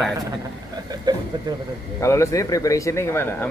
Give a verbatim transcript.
Betul betul. Kalau lu sendiri preparationnya gimana?